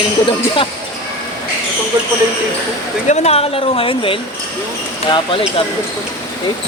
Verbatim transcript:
Tingin ko daw dyan. Natungkol pala yung tape ko. Hindi ba nakakalaro ngayon, Well? Kaya pala, sabi ko. Tape?